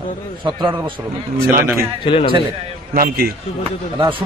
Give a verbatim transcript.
সতেরো আঠারো বছর। ছেলে নাম ছেলে নাম কি?